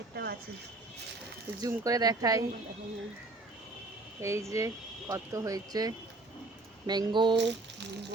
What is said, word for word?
একটাও আছে, জুম করে দেখাই। এই যে কত হয়েছে ম্যাঙ্গো।